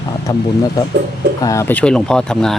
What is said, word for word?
ทำบุญนะครับไปช่วยหลวงพ่อทำงาน